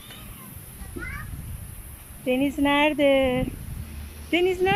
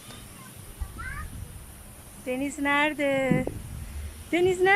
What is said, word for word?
Deniz nerede? Deniz nerede?